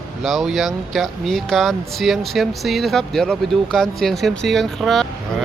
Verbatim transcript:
เรายังจะมีการเสี่ยงเซียมซีนะครับเดี๋ยวเราไปดูการเสี่ยงเซียมซีกันครับ